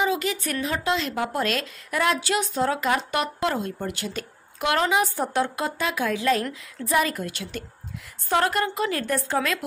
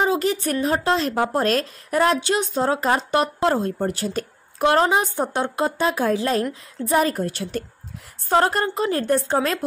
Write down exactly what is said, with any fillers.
रोगी चिन्हट हेबा परे राज्य सरकार तत्पर होई पड़िछन्ति। कोरोना सतर्कता गाइडलाइन जारी करिछन्ति। सरकारक निर्देश क्रमे